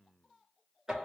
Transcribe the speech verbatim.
(no speech)